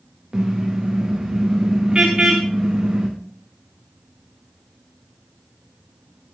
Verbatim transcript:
(no speech)